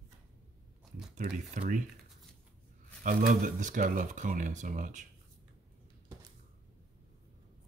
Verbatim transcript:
thirty-three. I love that this guy loved Conan so much.